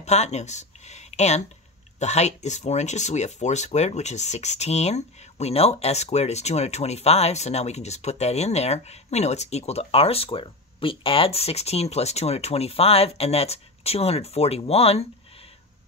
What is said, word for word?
hypotenuse. And the height is four inches, so we have four squared, which is sixteen. We know S squared is two hundred twenty-five, so now we can just put that in there. We know it's equal to R squared. We add sixteen plus two hundred twenty-five, and that's two hundred forty-one.